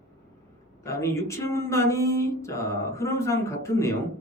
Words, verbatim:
그 다음에 육칠 문단이 자 흐름상 같은 내용